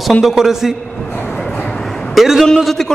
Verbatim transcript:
পছন্দ করেছি, এর জন্য যদি